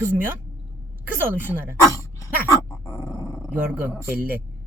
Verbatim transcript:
Kızmıyorsun. Kız oğlum şunları. Hah. Yorgun belli.